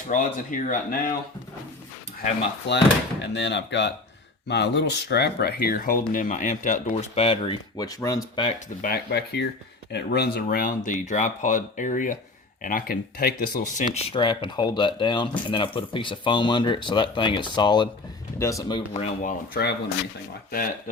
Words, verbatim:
rods in here right now. I have my flag, and then I've got my little strap right here holding in my Amped Outdoors battery, which runs back to the back back here, and it runs around the dry pod area. And I can take this little cinch strap and hold that down, and then I put a piece of foam under it so that thing is solid. It doesn't move around while I'm traveling or anything like that.